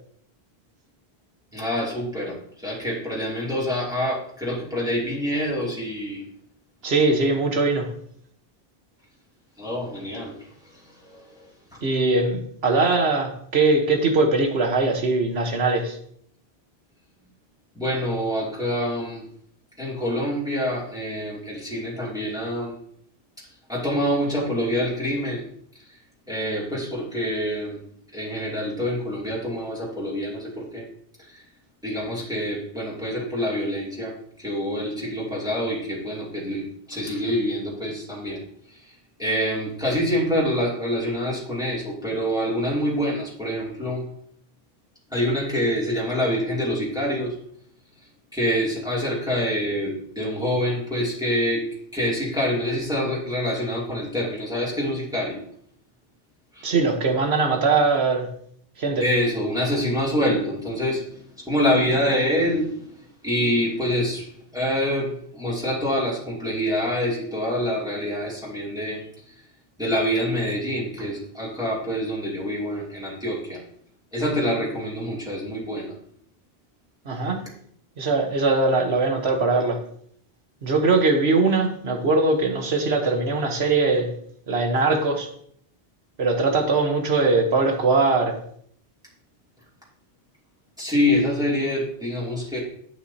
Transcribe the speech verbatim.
Ah, súper. O sea que por allá en Mendoza, ah, creo que por allá hay viñedos y... Sí, sí, mucho vino. Oh, genial. Y allá, ¿qué, qué tipo de películas hay así nacionales? Bueno, acá en Colombia eh, el cine también ha, ha tomado mucha apología del crimen, eh, pues porque en general todo en Colombia ha tomado esa apología, no sé por qué. Digamos que, bueno, puede ser por la violencia que hubo el siglo pasado y que, bueno, que li- se sigue viviendo pues también. Eh, casi siempre rela- relacionadas con eso, pero algunas muy buenas, por ejemplo, hay una que se llama La Virgen de los Sicarios, que es acerca de, de un joven pues que, que es sicario, no sé si está re- relacionado con el término, ¿sabes qué es un sicario? Sí, los que mandan a matar gente. Eso, un asesino a sueldo. Entonces, es como la vida de él y pues es, eh, muestra todas las complejidades y todas las realidades también de, de la vida en Medellín, que es acá pues donde yo vivo en, en Antioquia. Esa te la recomiendo mucho, es muy buena. Ajá. Esa, esa la, la voy a anotar para verla. Yo creo que vi una, me acuerdo que no sé si la terminé, una serie, la de Narcos, pero trata todo mucho de Pablo Escobar. Sí, esa serie, digamos que